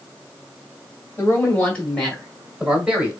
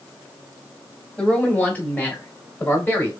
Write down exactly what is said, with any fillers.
The Roman wanted matter, the barbarian